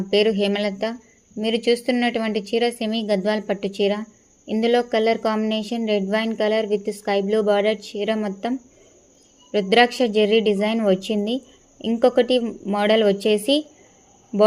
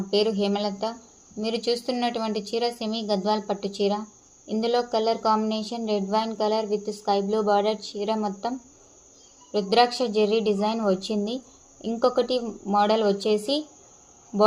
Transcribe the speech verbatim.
పేరు హేమలత. మీరు చూస్తున్నటువంటి చీర సెమీ గద్వాల్ పట్టు చీర. ఇందులో colour combination red wine colour with sky blue border. చీర మొత్తం రుద్రాక్ష జెర్రీ డిజైన్ వచ్చింది. ఇంకొకటి మోడల్ వచ్చేసి